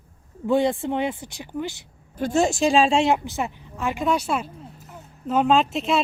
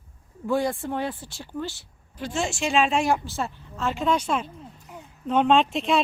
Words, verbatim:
boyası moyası çıkmış. Burada şeylerden yapmışlar. Arkadaşlar normal teker